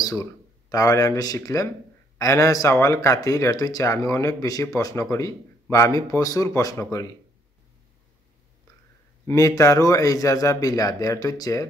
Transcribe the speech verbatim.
সুর। তাহলে আমরা শিখলাম আনা সওয়াল কাতির এর হচ্ছে আমি অনেক বেশি প্রশ্ন করি বা আমি প্রচুর প্রশ্ন করি। মিতারু ইজাজা বিলাদ এর হচ্ছে